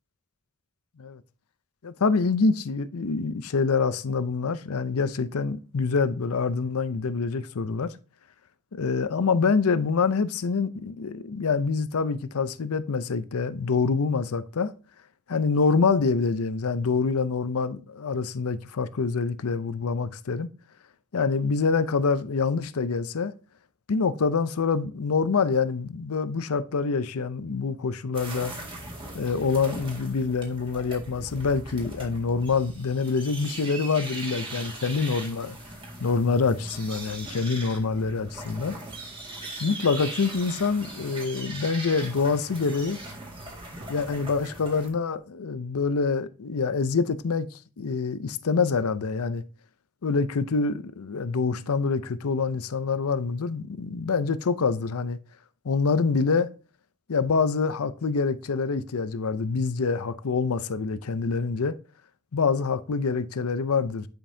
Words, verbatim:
Evet. Ya tabii ilginç e, şeyler aslında bunlar. Yani gerçekten güzel böyle ardından gidebilecek sorular. Ee, ama bence bunların hepsinin e, yani bizi tabii ki tasvip etmesek de doğru bulmasak da yani normal diyebileceğimiz yani doğruyla normal arasındaki farkı özellikle vurgulamak isterim. Yani bize ne kadar yanlış da gelse bir noktadan sonra normal yani bu bu şartları yaşayan bu koşullarda e, olan birilerinin bunları yapması belki yani normal denebilecek bir şeyleri vardır illa ki yani kendi normal normları açısından yani kendi normalleri açısından. Mutlaka çünkü insan e, bence doğası gereği yani başkalarına e, böyle ya eziyet etmek e, istemez herhalde. Yani öyle kötü e, doğuştan böyle kötü olan insanlar var mıdır? Bence çok azdır. Hani onların bile ya bazı haklı gerekçelere ihtiyacı vardır. Bizce haklı olmasa bile kendilerince bazı haklı gerekçeleri vardır.